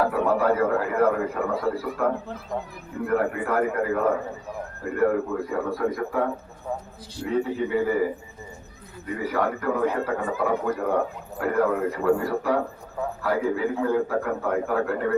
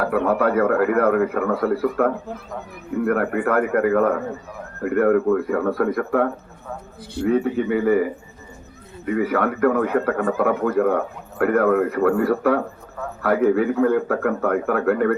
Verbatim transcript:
doctor Mataji ಅವರ ಹಿಡಿದವರಿಗೆ ಶರಣ ಸಲ್ಲಿಸುತ್ತಾ ಇಂದಿನ ಪೀಠಾಧಿಕಾರಿಗಳ ಹಿಡಿದವರಿಗೂ ಶರಣ ಸಲ್ಲಿಸುತ್ತಾ ವೇದಿಕೆ ಮೇಲೆ ದಿವ್ಯ ಸಾನ್ನಿಧ್ಯವನ್ನು ವಹಿಸಿರ್ತಕ್ಕಂಥ ಪರಪೂಜರ ಹಿಡಿದವರಿಗೆ ವಂದಿಸುತ್ತಾ ಹಾಗೆ ವೇದಿಕೆ ಮೇಲೆ ಇರ್ತಕ್ಕಂಥ ಇತರ ಗಣ್ಯ